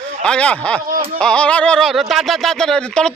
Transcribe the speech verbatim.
Ah, yeah. Ah, ah, ah, ah, ah, ah, ah, ah, ah,